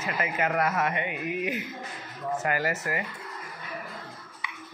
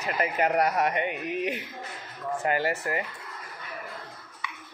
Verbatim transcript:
छटाई कर रहा है ये साइलेंस से।